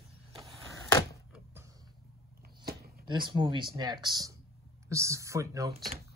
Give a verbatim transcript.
This movie's next. This is footnote.